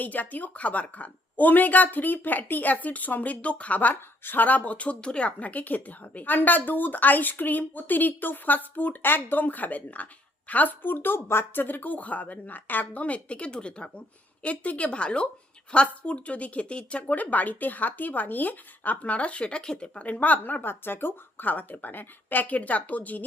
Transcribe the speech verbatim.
এই জাতীয় খাবার খান। ওমেগা থ্রি ফ্যাটি অ্যাসিড সমৃদ্ধ খাবার সারা বছর ধরে আপনাকে খেতে হবে। ঠান্ডা দুধ, আইসক্রিম, অতিরিক্ত ফাস্টফুড একদম খাবেন না। ফাস্টফুড তো বাচ্চাদেরকেও খাওয়াবেন না, একদম এর থেকে দূরে থাকুন। এর থেকে ভালো ফাস্টফুড যদি খেতে ইচ্ছা করে বাড়িতে হাতে বানিয়ে আপনারা সেটা খেতে পারেন বা আপনার বাচ্চাকেও খাওয়াতে পারেন। প্যাকেটজাত জিনিস